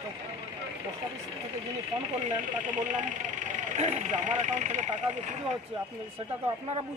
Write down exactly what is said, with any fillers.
post office থেকে যিনি phone করলেন তাকে বললাম যে আমার অ্যাকাউন্ট থেকে টাকা যে চুরি হচ্ছে আপনি সেটা তো আপনারা